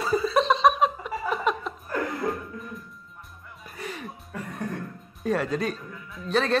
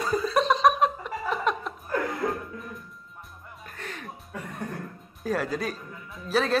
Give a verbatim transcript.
Iya, jadi jadi guys